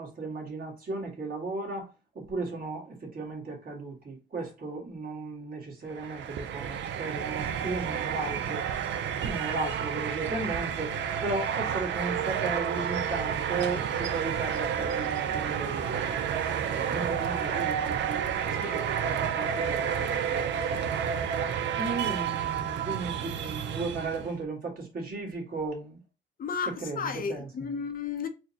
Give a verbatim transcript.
nostra immaginazione che lavora oppure sono effettivamente accaduti. Questo non necessariamente dipende uno o l'altro, uno o l'altro delle due tendenze, però essere consapevoli intanto di evitare l'accadimento. Vuoi parlare appunto di un fatto specifico? Ma sai, mh,